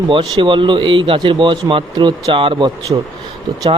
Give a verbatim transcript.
বয়সে বলল এই গাছের বয়স মাত্র চার বছর। তো চার